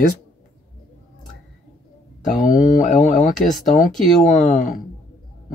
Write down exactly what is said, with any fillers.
mesmo. Então é, um, é uma questão que uma